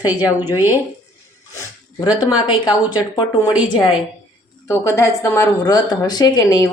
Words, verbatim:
થઈ જવું જોઈએ। વ્રતમાં કંઈક આવું ચટપટું મળી જાય તો કદાચ તમારું વ્રત હશે કે નહીં